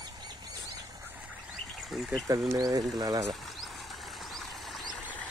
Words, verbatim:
இங்கே தள்ளின எங்களால்